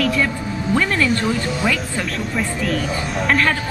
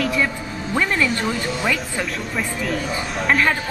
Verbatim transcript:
Egypt, women enjoyed great social prestige and had